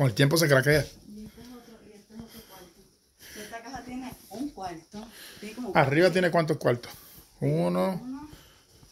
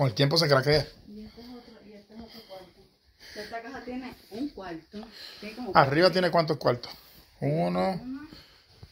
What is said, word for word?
Con el tiempo se craquea. Y este es otro, y este es otro cuarto. Esta caja tiene un cuarto. Tiene como Arriba cuatro. Tiene cuántos cuartos. Uno, Uno